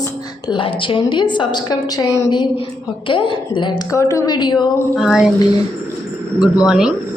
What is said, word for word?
Like చేయండి, subscribe చేయండి. Okay, let's go to video. Hi అండి, గుడ్ మార్నింగ్.